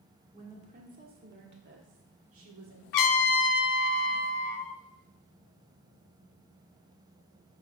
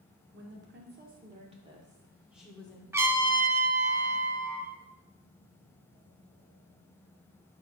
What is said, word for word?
When the princess learned this, she was in